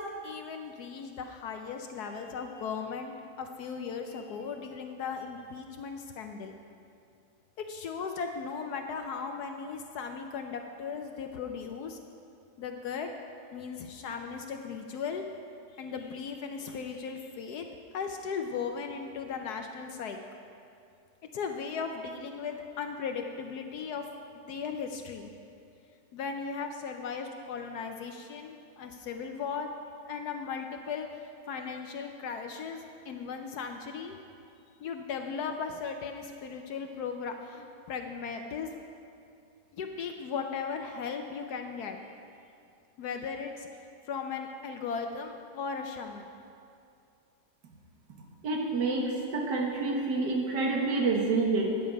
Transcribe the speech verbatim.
even reached the highest levels of government a few years ago during the impeachment scandal. It shows that no matter how many semiconductors they produce, the gut means shamanistic ritual and the belief in spiritual faith are still woven into the national psyche. It's a way of dealing with unpredictability of their history. When you have survived colonization, a civil war, and a multiple financial crashes in one century, you develop a certain spiritual program, pragmatism. You take whatever help you can get, whether it's from an algorithm or a shaman. It makes the country feel incredibly resilient.